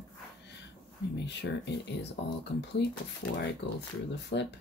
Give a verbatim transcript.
Let me make sure it is all complete before I go through the flip